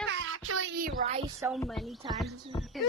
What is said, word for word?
I actually eat rice so many times.